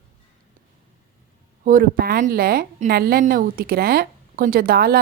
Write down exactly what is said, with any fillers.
ஒரு பேனில் நல்லெண்ணெய் ஊற்றிக்கிறேன். கொஞ்சம் தாலா